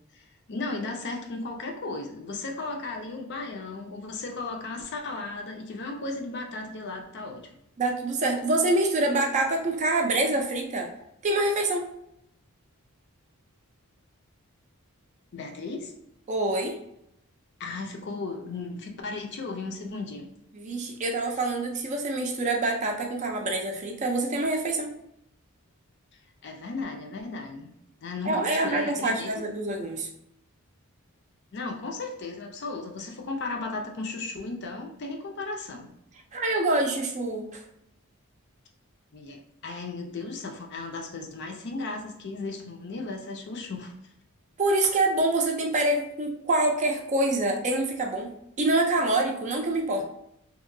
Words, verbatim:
Não, e dá certo com qualquer coisa. Você colocar ali um baião, ou você colocar uma salada e tiver uma coisa de batata de lado, tá ótimo. Dá tudo certo. Você mistura batata com calabresa frita. Tem uma refeição. Beatriz? Oi. Ah, ficou. hum, fi- Parei de te ouvir um segundinho. Vixe, eu tava falando que se você mistura batata com calabresa frita, você tem uma refeição. É verdade, é verdade. Ah, É, nunca é a misturei, melhor parte acredito. das- dos legumes. Não, com certeza, absoluta. Se você for comparar batata com chuchu, então tem nem comparação. Ah, eu gosto de chuchu. E- Ai, meu Deus do céu, é uma das coisas mais sem graças que existe no universo, é chuchu. Por isso que é bom você temperar com qualquer coisa, ele não fica bom. E não é calórico, não que eu me importo.